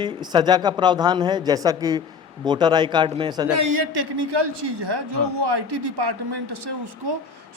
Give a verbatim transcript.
सजा का प्रावधान है जैसा कि वोटर आई कार्ड में सजा? नहीं, ये टेक्निकल चीज़ है जो हाँ। वो आईटी डिपार्टमेंट से उसको